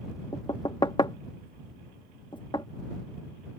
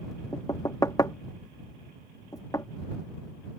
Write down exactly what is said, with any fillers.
(no speech)